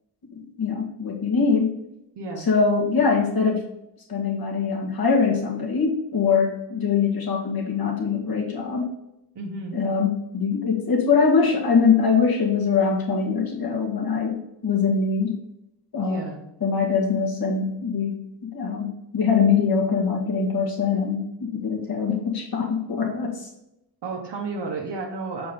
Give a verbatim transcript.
you know, what you need. Yeah. So yeah, instead of spending money on hiring somebody or doing it yourself and maybe not doing a great job, mm-hmm. um, you, it's it's what I wish. I mean, I wish it was around twenty years ago when I was in need uh, yeah. for my business, and we um, we had a mediocre marketing person and he did a terrible job for us. Oh, tell me about it. Yeah, no. Uh